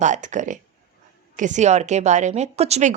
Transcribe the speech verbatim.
बात करे, किसी और के बारे में कुछ भी